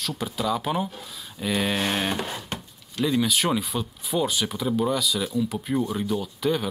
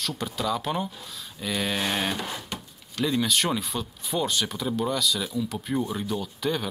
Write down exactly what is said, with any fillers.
super trapano, eh, le dimensioni forse potrebbero essere un po' più ridotte,